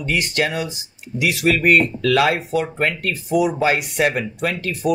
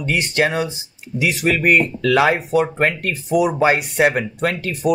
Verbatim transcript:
these channels. This will be live for twenty-four by seven, twenty-four